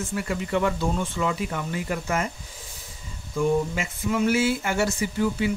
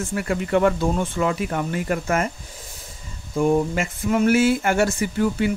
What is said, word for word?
इसमें कभी कभार दोनों स्लॉट ही काम नहीं करता है। तो मैक्सिममली अगर सीपीयू पिन